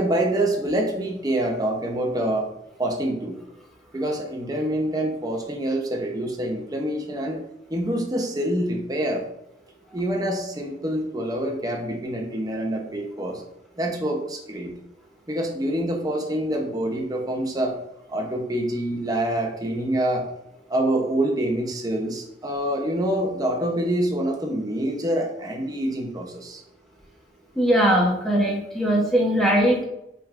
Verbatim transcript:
By this, let's we ta- talk about uh, fasting too, because intermittent fasting helps reduce the inflammation and improves the cell repair. Even a simple twelve-hour gap between a dinner and a breakfast that works great, because during the fasting the body performs a autophagy, like cleaning uh, our old damaged cells. Uh, you know, the autophagy is one of the major anti-aging process. Yeah, correct. You are saying right.